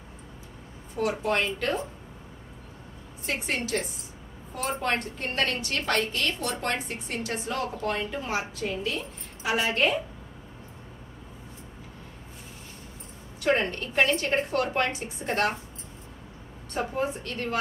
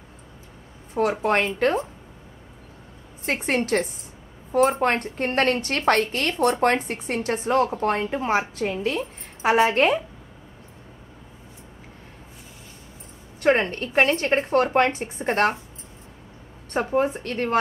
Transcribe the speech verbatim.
Four point six inches four point కింద నుంచి పైకి ఫోర్ పాయింట్ సిక్స్ ఇంచెస్లో ఒక పాయింట్ మార్క్ చేయండి. అలాగే చూడండి, ఇక్కడి నుంచి ఇక్కడికి ఫోర్ పాయింట్ సిక్స్ కదా, సపోజ్ ఇది